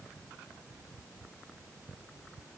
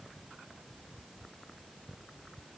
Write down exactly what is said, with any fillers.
(no speech)